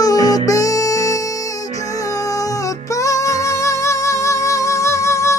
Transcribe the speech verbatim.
Goodbye.